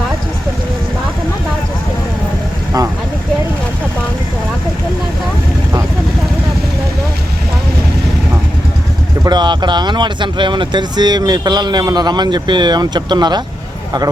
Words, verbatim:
బాగా చూసుకుంటున్నాను, నాకన్నా బాగా చూసుకుంటున్నాను. అది కేరింగ్ అంతా బాగుంది సార్. అక్కడికి వెళ్ళాక ఇప్పుడు అక్కడ అంగన్వాడీ సెంటర్ ఏమైనా తెలిసి మీ పిల్లల్ని ఏమైనా రమ్మని చెప్పి ఏమైనా చెప్తున్నారా?